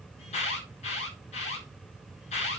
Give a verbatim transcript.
(no speech)